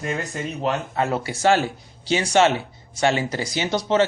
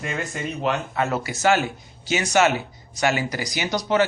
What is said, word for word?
debe ser igual a lo que sale. ¿Quién sale? Salen trescientos por